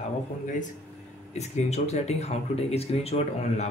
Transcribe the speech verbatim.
Lava phone guys, screenshot setting, how to take a screenshot on Lava